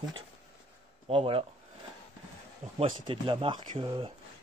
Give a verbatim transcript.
foot. Bon voilà. Donc moi c'était de la marque euh,